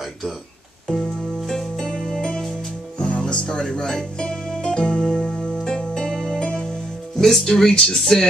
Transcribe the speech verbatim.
Like that. Uh, let's start it right. Mister Reacher said.